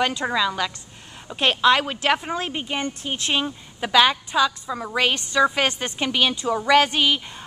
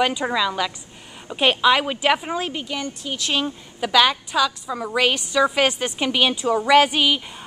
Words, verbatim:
and turn around, Lex. Okay, I would definitely begin teaching the back tucks from a raised surface. This can be into a resi.